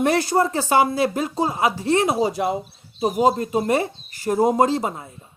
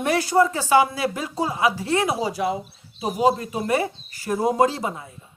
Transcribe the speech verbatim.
परमेश्वर के सामने बिल्कुल अधीन हो जाओ तो वो भी तुम्हें शिरोमणि बनाएगा।